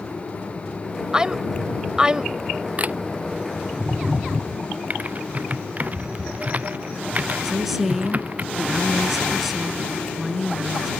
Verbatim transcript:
I'm... I'm... So saying, the young master saw twenty minutes